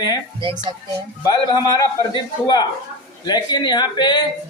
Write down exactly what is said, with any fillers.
हैं, देख सकते हैं। बल्ब हमारा प्रदीप्त हुआ, लेकिन यहाँ पे